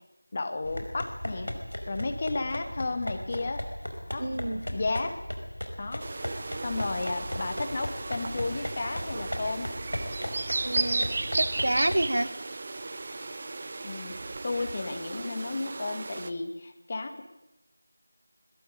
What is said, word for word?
đậu bắp nè, rồi mấy cái lá thơm này kia đó, ừ. giá đó. Xong rồi à, bà thích nấu canh chua với cá hay là tôm? Ừ, thích cá đi hả? Ừ. Tôi thì lại nghĩ nên nấu với tôm, tại vì cá